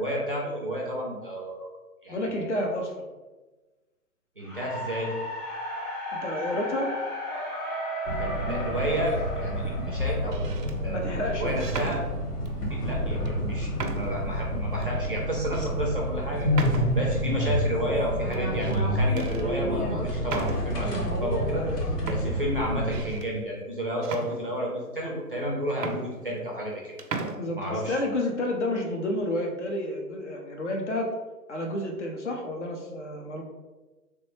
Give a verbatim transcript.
الروايه بتاعته الروايه طبعا آه، بقول لك يعني انتهت اصلا. انتهت ازاي؟ انت قريتها؟ لا الروايه يعني المشاهد او ال- ما تحرقش الروايه بس. نفسها. لا يعني مش ما ما- ما بحرقش، يعني القصه نفس القصه وكل حاجه، بس في مشاهد في الروايه او في حاجات يعني خارجه من الروايه ما ظهرتش طبعا في الفيلم عشان الاطفال وكده. بس الفيلم عامه كان جامد يعني، الجزء الاول سواء الجزء الاول او الجزء الثاني تقريبا بيقولوا هيعملوا الجزء الثالث او حاجه زي كده. ما بالظبط، بس تاني اعرفش. الجزء التالت ده مش من ضمن الروايه، بالتالي الجزء- يعني الروايه انتهت على الجزء التاني، صح ولا انا س- مال